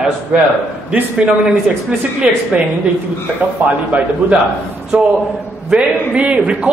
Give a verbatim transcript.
as well. This phenomenon is explicitly explained in the Itthivittaka Pali by the Buddha. So when we recall